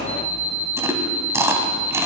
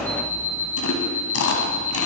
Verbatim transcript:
(no speech)